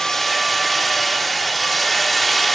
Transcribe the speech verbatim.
(no speech)